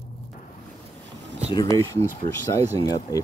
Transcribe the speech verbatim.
Considerations for sizing up a